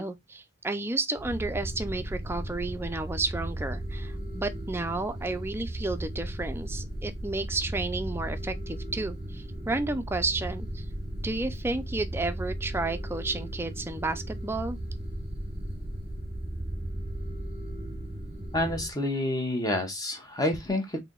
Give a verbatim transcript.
I used to underestimate recovery when I was younger, but now I really feel the difference. It makes training more effective too. Random question. Do you think you'd ever try coaching kids in basketball? Honestly, yes. I think it